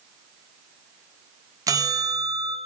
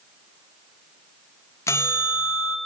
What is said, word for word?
(no speech)